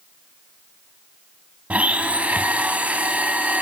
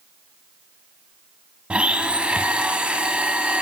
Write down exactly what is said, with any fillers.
(no speech)